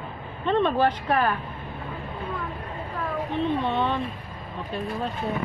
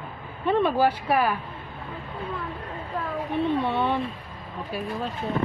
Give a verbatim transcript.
Ano, mag-wash ka? Ano man? Okay, mag-wash ka.